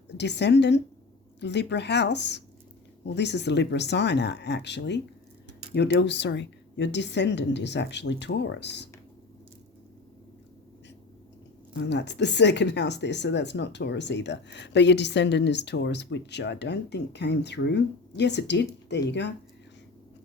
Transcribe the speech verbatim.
Descendant, Libra house. Well, this is the Libra sign, actually. Your, oh, sorry, your descendant is actually Taurus. And that's the second house there, so that's not Taurus either. But your descendant is Taurus, which I don't think came through. Yes, it did. There you go.